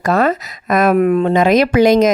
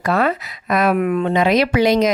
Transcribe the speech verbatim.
நிறைய பிள்ளைங்க